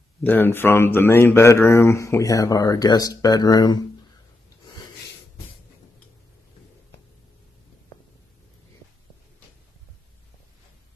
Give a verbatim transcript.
Then from the main bedroom, we have our guest bedroom.